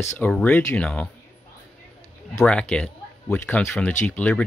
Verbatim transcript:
This original bracket, which comes from the Jeep Liberty